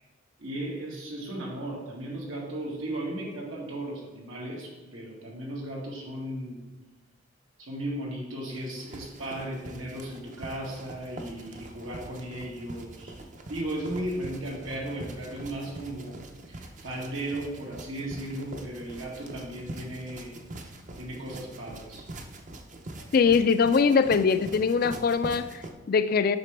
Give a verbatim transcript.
Y es, es un amor. También los gatos, digo, a mí me encantan todos los animales, pero también los gatos son, son bien bonitos y es, es padre tenerlos en tu casa y jugar con ellos. Digo, es muy diferente al perro, el perro es más como faldero, por así decirlo, pero el gato también tiene, tiene cosas padres. Sí, sí, son muy independientes, tienen una forma de querer